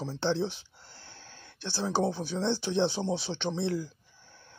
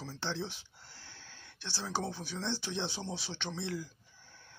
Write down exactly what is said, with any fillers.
comentarios. Ya saben cómo funciona esto, ya somos ocho mil